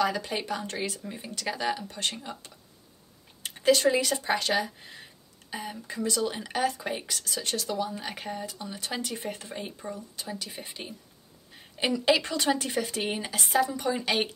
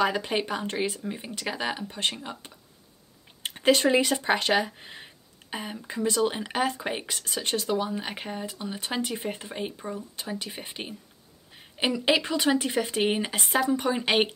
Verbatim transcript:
by the plate boundaries moving together and pushing up. This release of pressure um, can result in earthquakes such as the one that occurred on the twenty-fifth of April twenty fifteen. In April twenty fifteen, a seven point eight